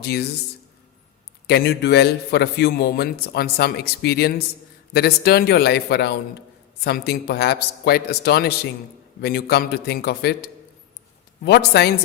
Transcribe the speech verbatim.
Jesus, can you dwell for a few moments on some experience that has turned your life around, something perhaps quite astonishing when you come to think of it? What signs